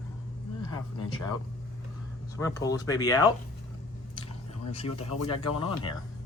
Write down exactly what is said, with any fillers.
half an inch out. So we're gonna pull this baby out and we're gonna see what the hell we got going on here.